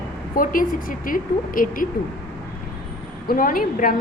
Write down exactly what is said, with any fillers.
Fourteen sixty three to eighty two. उन्होंने ब्रह्म